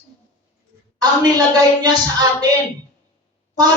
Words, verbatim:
Ang nilagay niya sa atin.